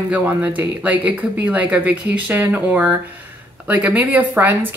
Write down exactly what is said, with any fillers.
go on the date. Like it could be like a vacation or like a, maybe a friend's